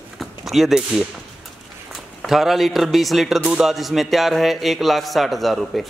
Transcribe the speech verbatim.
ये देखिए अठारह लीटर बीस लीटर दूध आज इसमें तैयार है, एक लाख साठ हज़ार रुपये।